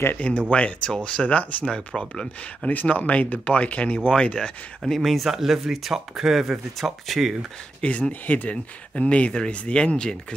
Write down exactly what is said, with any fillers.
get in the way at all, so that's no problem. And it's not made the bike any wider, and it means that lovely top curve of the top tube isn't hidden, and neither is the engine, because